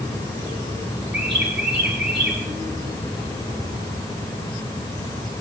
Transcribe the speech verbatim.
(no speech)